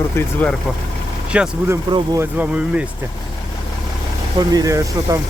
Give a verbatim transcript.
крутить зверху. Зараз будемо пробувати з вами вместе. Поміряю, що там